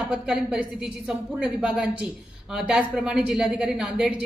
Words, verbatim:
आपत्कालीन परिस्थितीची संपूर्ण विभागांची त्याचप्रमाणे जिल्हाधिकारी नांदेड